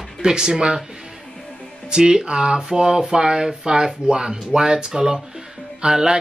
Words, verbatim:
Pixima T R four five five one white color. I like